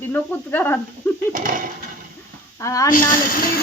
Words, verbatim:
ती नकोच घरात आणि आलं